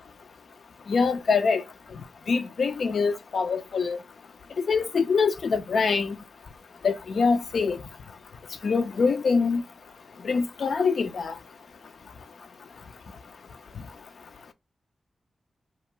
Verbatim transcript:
Yeah, correct. Deep breathing is powerful. It sends signals to the brain that we are safe. Slow breathing brings clarity back.